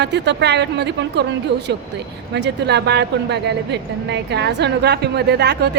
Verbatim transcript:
तिथं प्रायव्हेटमध्ये पण करून घेऊ शकतोय, म्हणजे तुला बाळ पण बघायला भेटणार नाही का. सोनोग्राफीमध्ये दाखवते